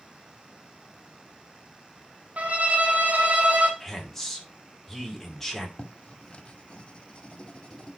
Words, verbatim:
Hence, ye enchant.